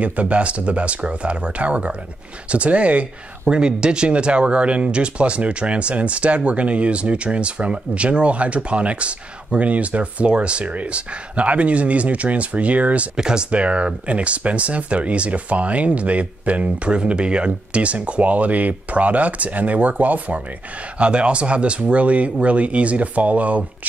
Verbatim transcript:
get the best of the best growth out of our tower garden. So today, we're going to be ditching the tower garden Juice Plus nutrients, and instead we're going to use nutrients from General Hydroponics. We're going to use their Flora series. Now, I've been using these nutrients for years because they're inexpensive, they're easy to find, they've been proven to be a decent quality product, and they work well for me. Uh, they also have this really, really easy to follow